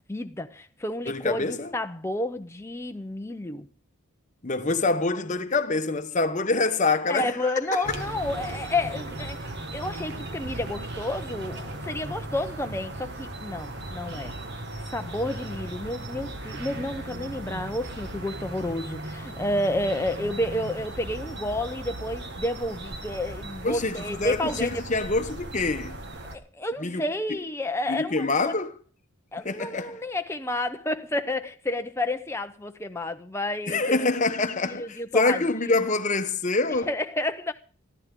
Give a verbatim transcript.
vida. Foi um Dor de licor de cabeça? sabor de milho. Não foi sabor de dor de cabeça, né? Sabor de ressaca, né? É, foi- não, não, é, é- é- eu achei que porque milho é gostoso, seria gostoso também, só que não, não é. Sabor de milho, meu, meu, meu não, não quero nem lembrar, ô senhor, que gosto horroroso. É, é, é, eu, be- eu, eu peguei um gole e depois devolvi, é, Oxente, botei, dei fizeram pra alguém contigo que tinha depois. gosto de quê? Eu não Milho, sei, é, milho era uma, uma queimado? não, não, nem é queimado, seria diferenciado se fosse queimado, mas aquele milhozinho Será que o milho torradinho. apodreceu?